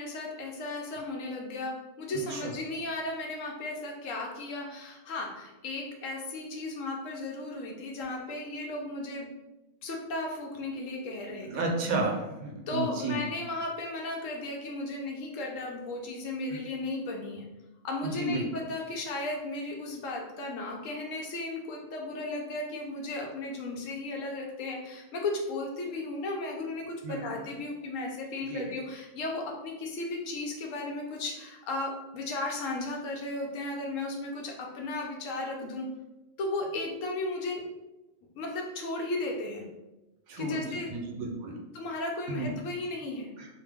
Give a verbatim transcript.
मेरे साथ ऐसा-ऐसा होने लग गया, मुझे अच्छा। समझ ही नहीं आ रहा मैंने वहाँ पे ऐसा क्या किया? हाँ, एक ऐसी चीज़ वहाँ पर ज़रूर हुई थी जहाँ पे ये लोग मुझे सुट्टा फूँकने के लिए कह रहे थे। अच्छा। तो जी। मैंने वहाँ पे मना कर दिया कि मुझे नहीं करना, वो चीज़ें मेरे लिए नहीं बनी हैं। अब मुझे जी, नहीं बिल्कुल। पता कि शायद मेरी उस बात का ना कहने से इनको इतना बुरा लग गया कि अब मुझे अपने झुंड से ही अलग रखते हैं। मैं कुछ बोलती भी हूँ ना, मैं अगर उन्हें कुछ हुँ, बताती भी हूँ कि मैं ऐसे फ़ील कर जी। रही हूँ या वो अपनी किसी भी चीज़ के बारे में कुछ अ, विचार साझा कर रहे होते हैं, अगर मैं उसमें कुछ अपना विचार रख दूँ, तो वो एकदम ही मुझे मतलब छोड़ ही देते हैं कि छोड़ जैसे देते हैं, जी, बिल्कुल। तुम्हारा कोई हुँ। महत्व ही नहीं है।